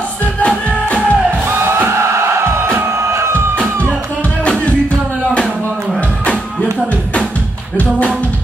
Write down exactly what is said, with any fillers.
Je to neuvěřitelné, dámy a pánové. Je tady. Je to on.